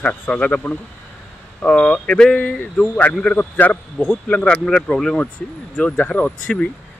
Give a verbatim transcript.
स्वागत आपन को एबे जो एडमिट कार्ड जार बहुत पिलांकर एडमिट कार्ड प्रॉब्लम अच्छी जो जार अच्छी भी